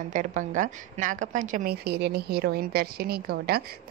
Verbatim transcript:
సందర్భంగా Nag Panchami serial heroine దర్శిని గౌడ